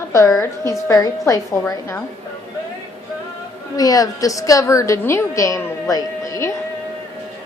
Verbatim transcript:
Bird. He's very playful right now. We have discovered a new game lately.